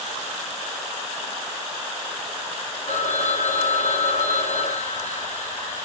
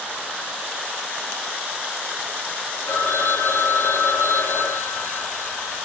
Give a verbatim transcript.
(no speech)